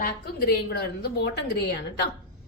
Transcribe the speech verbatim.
ബാക്കും ഗ്രേയും കൂടെ വരുന്നത് ബോട്ടം ഗ്രേ ആണ് കേട്ടോ.